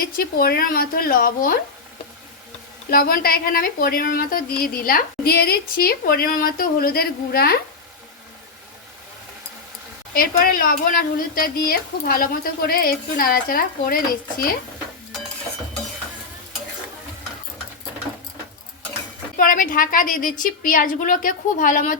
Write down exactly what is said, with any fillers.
দিচ্ছি পরিমাণ মতো লবণ, লবণটা এখানে আমি পরিমাণ মতো দিয়ে দিলাম। দিয়ে দিচ্ছি পরিমাণ মতো হলুদের গুঁড়া। এরপরে লবণ আর হলুদটা দিয়ে খুব ভালো মতো করে একটু নাড়াচাড়া করে দিচ্ছি। এরপর আমি ঢাকা দিয়ে দিচ্ছি। পেঁয়াজগুলোকে খুব ভালো মতো